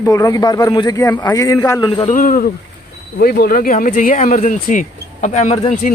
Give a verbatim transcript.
बोल रहा हूँ कि बार बार मुझे कि ये निकाल लो निकाल लो, वही बोल रहा हूँ कि हमें चाहिए इमरजेंसी। अब इमरजेंसी